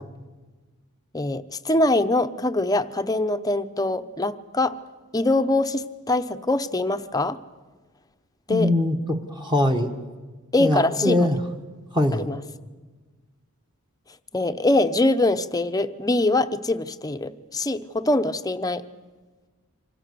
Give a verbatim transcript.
えー、室内の家具や家電の転倒、落下、移動防止対策をしていますか？うで、ーんと、はい。い A かや、ら え C までーはい。あります。えー A、十分している。B は一部している。C、ほとんどしていない。